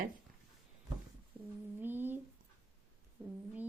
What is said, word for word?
wie, wie